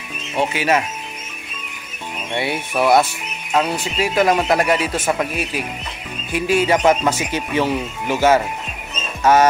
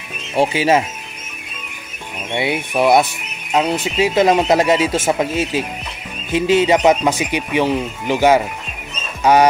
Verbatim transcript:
okay na. Okay, so as ang sikreto naman talaga dito sa pag-iikik, hindi dapat masikip yung lugar. Uh,